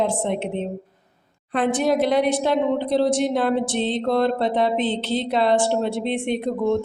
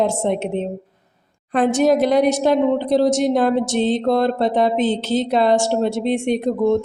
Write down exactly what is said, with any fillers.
ਕਰ ਸਕਦੇ ਹੋ। ਹਾਂਜੀ, ਅਗਲਾ ਰਿਸ਼ਤਾ ਨੋਟ ਕਰੋ ਜੀ। ਨਾਮ ਜੀ ਕੌਰ, ਪਤਾ ਭੀਖੀ, ਕਾਸਟ ਮਜ਼੍ਹਬੀ ਸਿੱਖ, ਗੋਤ